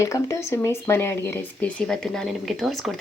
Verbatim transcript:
Welcome to ಸುಮೀಸ್ ಮನೆ ಅಡುಗೆ recipes. ಇವತ್ತು ನಾನು ನಿಮಗೆ ತೋರಿಸ್ಕೊಡ್ತೀನಿ